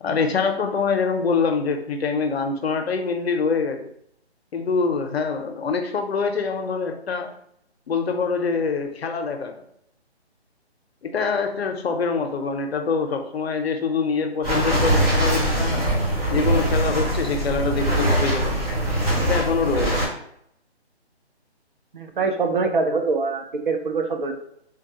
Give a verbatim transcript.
আর এছাড়া তো তোমায় যেরকম বললাম যে ফ্রি টাইমে গান শোনাটাই মেনলি রয়ে গেছে। কিন্তু হ্যাঁ, অনেক শখ রয়েছে, যেমন ধরো একটা বলতে পারো যে খেলা দেখার। এটা একটা শখের মতো, কারণ এটা তো সবসময় যে শুধু নিজের পছন্দের দল দেখতে হবে সেটা না। যে কোনো খেলা হচ্ছে সেই খেলাটা দেখতে বসে যাবে, এটা এখনো রয়েছে। প্রায় সব ধরনের খেলা দেখো তো, ক্রিকেট ফুটবল সব ধরনের।